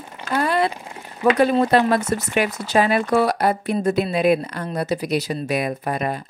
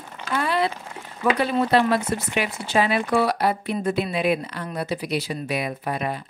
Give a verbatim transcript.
At huwag kalimutang mag-subscribe sa channel ko at pindutin na rin ang notification bell para